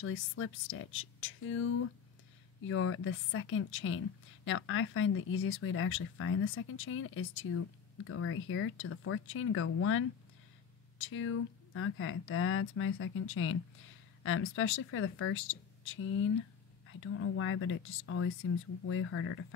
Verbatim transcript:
actually slip stitch to your the second chain. Now I find the easiest way to actually find the second chain is to go right here to the fourth chain and go one, two, okay, that's my second chain. Um, especially for the first chain, I don't know why, but it just always seems way harder to find.